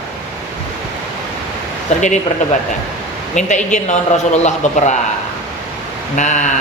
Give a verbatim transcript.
Terjadi perdebatan. Minta izin lawan Rasulullah berperang. Nah,